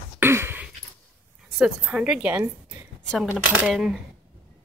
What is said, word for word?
So it's one hundred yen. So I'm going to put in